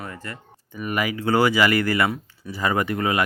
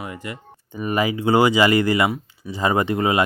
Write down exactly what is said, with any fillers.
হয়েছে লাইট গুলোও জ্বালিয়ে দিলাম, ঝাড়বাতি গুলো লাগিয়ে